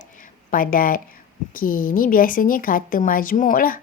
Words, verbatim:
padat. Okey, ni biasanya kata majmuk lah.